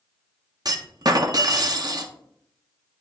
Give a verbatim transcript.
(no speech)